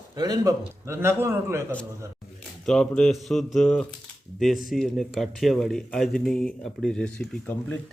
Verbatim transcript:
Ready ને બાપુ નાખવાનો રોટલો એકાદો વધારે. તો આપણે શુદ્ધ દેશી અને કાઠિયાવાડી આજની આપણી રેસીપી કમ્પ્લીટ